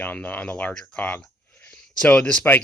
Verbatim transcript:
on the on the larger cog. So this bike